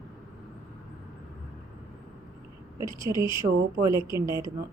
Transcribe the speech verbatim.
ഒരു ചെറിയ ഷോ പോലെയൊക്കെ ഉണ്ടായിരുന്നു.